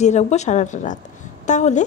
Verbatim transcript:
দিয়ে রাখবো সারাটা রাত, তাহলে